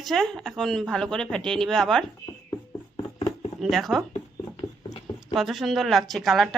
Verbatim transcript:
আছে, এখন ভালো করে ফেটিয়ে নেবে। আবার দেখো কত সুন্দর লাগছে কালারটা।